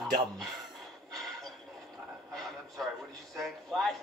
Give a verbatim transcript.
dumb. I'm, I'm sorry, what did you say? What?